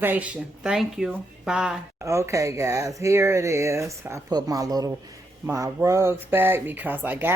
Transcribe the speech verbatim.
Thank you. Bye. Okay, guys, here it is. I put my little my rugs back because I got